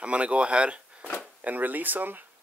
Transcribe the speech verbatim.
I'm gonna go ahead and release them.